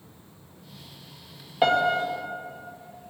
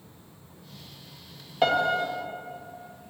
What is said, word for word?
(no speech)